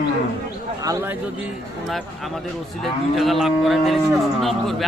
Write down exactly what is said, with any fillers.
আল্লাহ যদি ওনাকে আমাদের ওসিলায় দুই টাকা লাভ করে তাহলে সুনাম করবে।